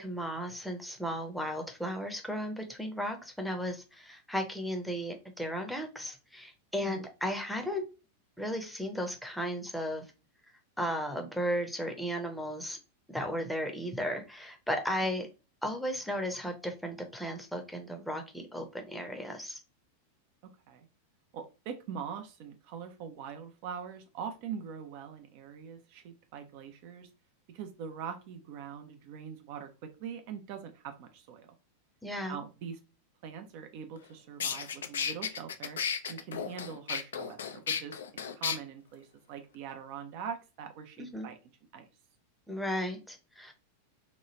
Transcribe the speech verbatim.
moss and small wildflowers growing between rocks when I was hiking in the Adirondacks. And I hadn't really seen those kinds of uh, birds or animals that were there either. But I always notice how different the plants look in the rocky open areas. Okay. Well, thick moss and colorful wildflowers often grow well in areas shaped by glaciers because the rocky ground drains water quickly and doesn't have much soil. Yeah. Now, these plants are able to survive with little shelter and can handle harsher weather, which is you know, common in places like the Adirondacks that were shaped hmm by ancient ice. Right.